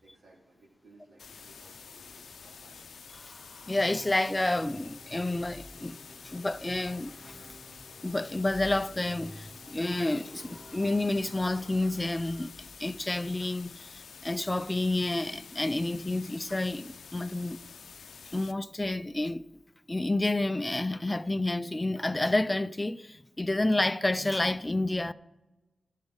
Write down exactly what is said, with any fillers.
Exactly. It feels like it belongs to me, not mine. Yeah, it's like a um, bu- um, bu- puzzle of um, uh, many many small things, um, uh, traveling and shopping, uh, and anything. It's a matlab, most uh, in, in Indian um, uh, happening here. So in oth- other country, it doesn't like culture like India.